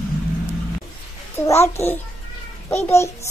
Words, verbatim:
Rocky, baby.